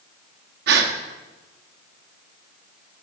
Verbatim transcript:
(no speech)